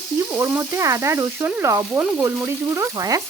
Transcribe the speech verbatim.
ওর মধ্যে আদা রসুন লবণ গোলমরিচ গুঁড়ো সয়া